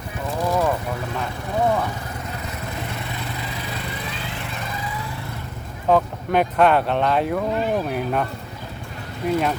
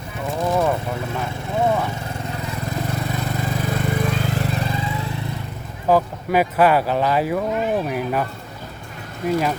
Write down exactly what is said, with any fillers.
โอ้ผลไม้โอ้ออกแม่ค้าก็หลายอยู่นี่เนาะมีหยัง